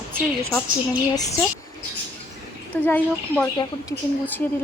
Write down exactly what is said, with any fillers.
সব কিনে নিয়ে এসছে। তো যাই হোক, বরকে এখন টিফিন গুছিয়ে দিলাম।